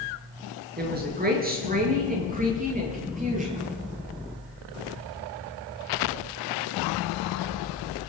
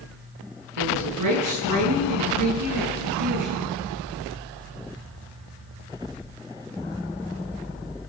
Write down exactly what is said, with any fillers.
There was a great straining and creaking and confusion.